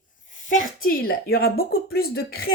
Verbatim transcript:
fertile, il y aura beaucoup plus de créativité.